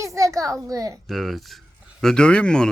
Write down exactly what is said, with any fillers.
bizde kaldı. Evet. Ben döveyim mi onu?